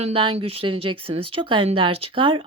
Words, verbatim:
güçleneceksiniz. Çok ender çıkar